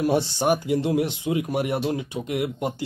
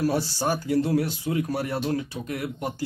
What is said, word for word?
सात गेंदों में सूर्य कुमार यादव ने ठोके बत्तीस